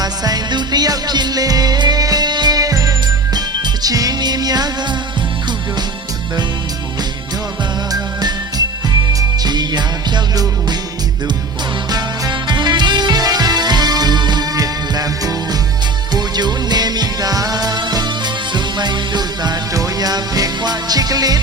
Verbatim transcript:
ဆိုင်သူတယောက်ဖြစ်လေအချင်းမြများကခုတော့အသုံးမဝင်တော့ပါချီရဖြောက်လို့ဝီသူပေါ်သူရဲ့လမ်းပူကိုကျိုးနေမိတာစုံမိုင်းလို့သာတော်ရဖဲခွာချစ်ကလေး